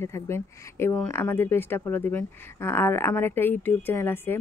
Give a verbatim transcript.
থাকবেন এবং আমাদের পেজটা ফলো দিবেন। আর আমার একটা ইউটিউব চ্যানেল আছে,